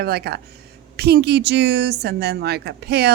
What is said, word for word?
like a pinky juice and then like a pale